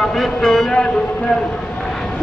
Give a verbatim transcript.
Ahmet Beyler lütfen